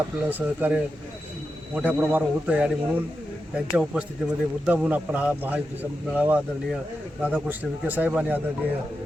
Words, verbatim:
आपलं सहकार्य मोठ्या प्रमाणावर होतं आहे आणि म्हणून त्यांच्या उपस्थितीमध्ये मुद्दामून आपण हा महायुतीचा मेळावा आदरणीय राधाकृष्ण विखे साहेब आणि आदरणीय